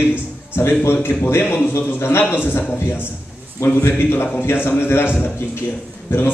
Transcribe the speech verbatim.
saber que podemos nosotros ganarnos esa confianza. Vuelvo y repito, la confianza no es de dársela a quien quiera, pero